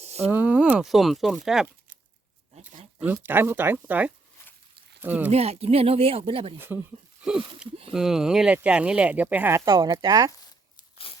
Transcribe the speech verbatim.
อืมส้มส้มแซ่บตายตายอืมตายมึงตายตายกินเนื้อกินเนื้อโนเวออกไปแล้วบัดนี้อืมนี่แหละจ้านี่แหละเดี๋ยวไปหาต่อนะจ๊ะ